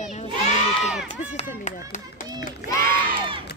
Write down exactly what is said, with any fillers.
बच्चे से चली जाती।